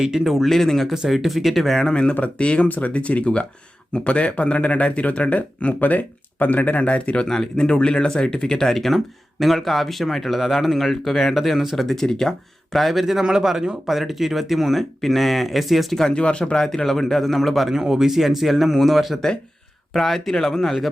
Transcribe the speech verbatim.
സൈറ്റിൻ്റെ ഉള്ളിൽ നിങ്ങൾക്ക് സർട്ടിഫിക്കറ്റ് വേണമെന്ന് പ്രത്യേകം ശ്രദ്ധിച്ചിരിക്കുക. മുപ്പത് പന്ത്രണ്ട് രണ്ടായിരത്തി ഇരുപത്തിരണ്ട് മുപ്പത് പന്ത്രണ്ട് രണ്ടായിരത്തി ഇരുപത്തിനാല് ഇതിൻ്റെ ഉള്ളിലുള്ള സർട്ടിഫിക്കറ്റ് ആയിരിക്കണം നിങ്ങൾക്ക് ആവശ്യമായിട്ടുള്ളത്. അതാണ് നിങ്ങൾക്ക് വേണ്ടത് എന്ന് ശ്രദ്ധിച്ചിരിക്കുക. പ്രായപരിധി നമ്മൾ പറഞ്ഞു പതിനെട്ട് ടു ഇരുപത്തി മൂന്ന്. പിന്നെ എസ് സി എസ് ടിക്ക് അഞ്ച് വർഷം പ്രായത്തിലുള്ളവുണ്ട്, അത് നമ്മൾ പറഞ്ഞു. O B C N C എല്ലിന് മൂന്ന് വർഷത്തെ പ്രായത്തിലിളവ് നൽകപ്പെടും.